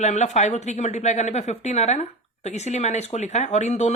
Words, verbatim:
मतलब फाइव और थ्री की मल्टीप्लाई करने पे फिफ्टीन आ रहा है ना, तो इसीलिए मैंने इसको लिखा है। और इन दोनों